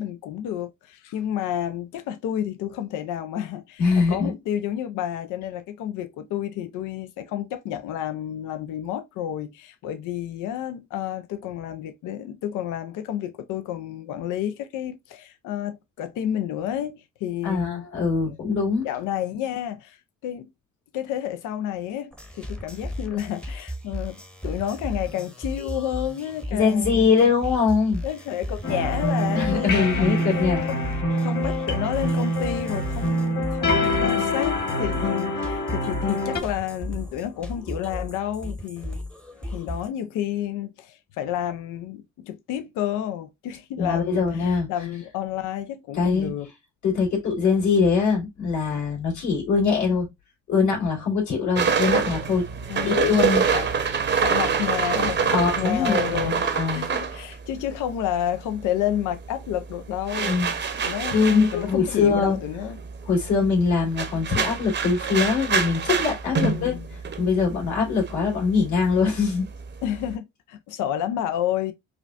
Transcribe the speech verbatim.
mình cũng được, nhưng mà chắc là tôi thì tôi không thể nào mà có mục tiêu giống như bà, cho nên là cái công việc của tôi thì tôi sẽ không chấp nhận làm làm remote rồi. Bởi vì á, ờ, tôi còn làm việc để, tôi còn làm cái công việc của tôi còn quản lý các cái ờ, cả team mình nữa ấy. Thì À, ừ, cũng đúng. dạo này nha, cái cái thế hệ sau này ấy thì tôi cảm giác như là ờ, tụi nó càng ngày càng chill hơn á, Gen Z càng đấy đúng không? thế hệ cực nhã là Ừ, thế cập nhật. không không bắt tụi nó lên công ty rồi không không khảo sát thì thì, thì thì chắc là tụi nó cũng không chịu làm đâu. thì thì đó, nhiều khi phải làm trực tiếp cơ, chứ Mà bây làm giờ nha, làm online chắc cũng không cái được. tôi thấy cái tụi Gen Z đấy á, là nó chỉ ưa nhẹ thôi, ưa nặng là không có chịu đâu, ưa nặng là thôi đi Ừ. luôn. Phải học nhà học Ờ việc đúng nhà rồi. rồi Ờ, chứ chứ không là không thể lên mặt áp lực được đâu. ừ. Tụi nó Chứ như tụi nó hồi không chịu đâu, xưa tụi nó hồi xưa mình làm là còn chịu áp lực từ phía rồi mình chấp nhận áp lực đấy. Bây giờ bọn nó áp lực quá là bọn nó nghỉ ngang luôn. sợ lắm bà ơi.